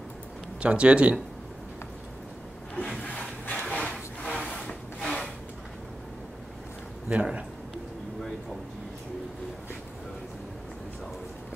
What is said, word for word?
讲街亭。没有人。